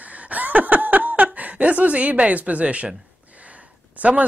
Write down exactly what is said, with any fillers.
This was eBay's position. Someone